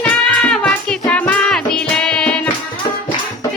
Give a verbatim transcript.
वाकी समा दिले